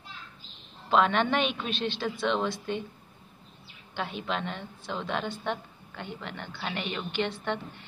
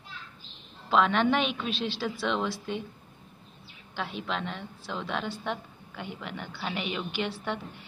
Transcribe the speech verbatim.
पानांना एक विशिष्ट चव असते. काही पानं चवदार असतात, काही पानं खाण्यायोग्य असतात.